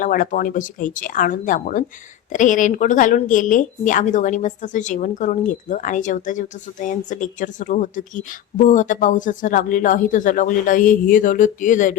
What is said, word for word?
वडापाव आणि भजी खायची, आणून द्या म्हणून. तर हे रेनकोट घालून गेले. मी आम्ही दोघांनी मस्त असं जेवण करून घेतलं आणि जेवता जेवता सुद्धा यांचं लेक्चर सुरू होतं की बघ आता पावसाचं लागलेलं आहे, तसं लागलेलं आहे, हे झालं ते झालं.